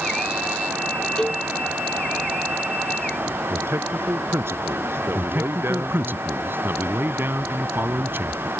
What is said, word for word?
The technical principles that we lay down principles that we lay down in the following chapter